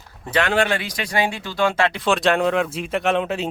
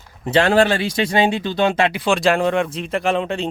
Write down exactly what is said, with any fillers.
జనవరిలో రిజిస్ట్రేషన్ అయింది, two thousand thirty four జనవరి వరకు జీవితకాలం ఉంటుంది.